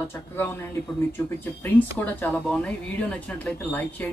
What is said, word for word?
చక్కగా ఉన్నాయండి. ఇప్పుడు మీకు చూపించే ప్రింట్స్ కూడా చాలా బాగున్నాయి. వీడియో నచ్చినట్లయితే లైక్ చేయండి.